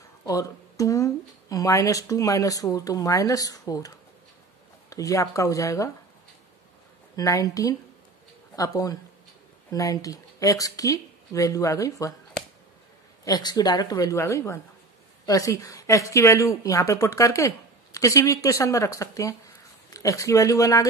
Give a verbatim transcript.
और to minus two minus four तो minus four, तो ये आपका हो जाएगा नाइनटीन अपॉन नाइनटीन। एक्स की वैल्यू आ गई वन, एक्स की डायरेक्ट वैल्यू आ गई वन। ऐसी एक्स की वैल्यू यहाँ पे पुट करके किसी भी इक्वेशन में रख सकते हैं। एक्स की वैल्यू वन आ गई।